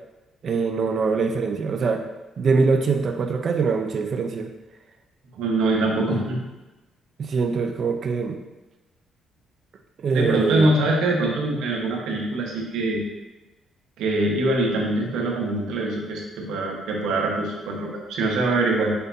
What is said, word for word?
Eh, no, no veo la diferencia. O sea, de mil ochenta a cuatro K yo no veo mucha diferencia. No, yo tampoco. Sí, entonces como que... De pronto, no, eh, sabes que de pronto en, en alguna película sí que, que, y bueno, y también necesito verlo como en un televisor que, es- que pueda, que pueda ver los cuatro K. Si no se va a ver igual.